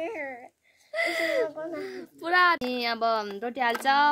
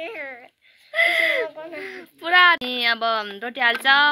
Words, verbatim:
पुरा अब रोटी हाल्छ